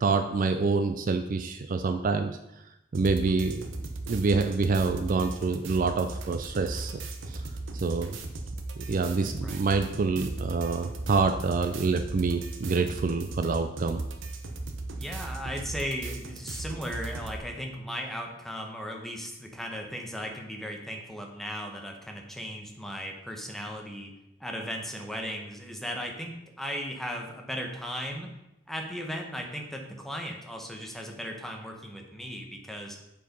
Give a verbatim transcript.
thought my own selfish, or sometimes maybe we have, we have gone through a lot of uh, stress. So yeah, this Right. mindful uh, thought uh, left me grateful for the outcome. Yeah, I'd say similar. Like, I think my outcome, or at least the kind of things that I can be very thankful of now that I've kind of changed my personality at events and weddings, is that I think I have a better time at the event. And I think that the client also just has a better time working with me because